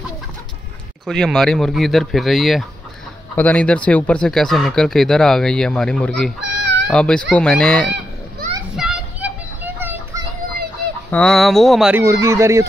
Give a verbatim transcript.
देखो जी हमारी मुर्गी इधर फिर रही है, पता नहीं इधर से ऊपर से कैसे निकल के इधर आ गई है हमारी मुर्गी। अब इसको मैंने हाँ वो हमारी मुर्गी इधर ये